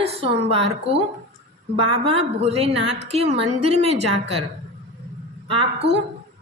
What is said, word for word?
सोमवार को बाबा भोलेनाथ के मंदिर में जाकर आपको